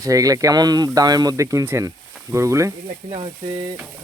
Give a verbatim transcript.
এগুলা কেমন দামের মধ্যে কিনছেন গরুগুলো? এগুলা কিনা হচ্ছে